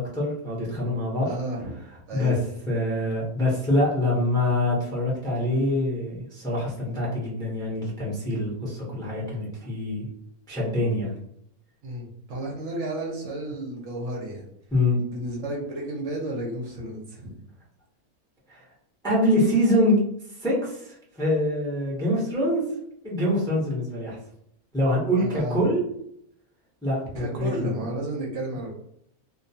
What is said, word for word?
اكتر يقعدوا يتخانقوا مع بعض. اه ايوه بس آه، بس لا، لما اتفرجت عليه الصراحة استمتعت جدا، يعني التمثيل، القصة، كل حاجة كانت فيه شداني يعني. مم. طب احنا نرجع بقى للسؤال الجوهري يعني، مم. بالنسبة لك بريكنج باد ولا جيم اوف ثرونز؟ قبل سيزون ستة في جيم اوف ثرونز، جيم اوف ثرونز بالنسبة لي أحسن. لو هنقول اه ككل، لا ككل، بريكنج. ما هو لازم نتكلم على